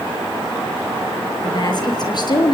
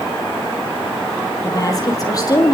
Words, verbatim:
The baskets are still